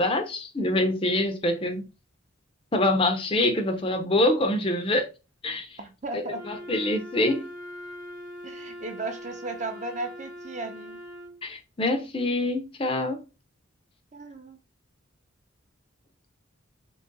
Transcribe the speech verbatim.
vache. Je vais essayer, j'espère que ça va marcher, que ça sera beau comme je veux. Je vais devoir te laisser. Eh ben, je te souhaite un bon appétit, Annie. Merci, ciao. Ciao.